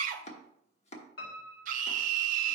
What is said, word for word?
(no speech)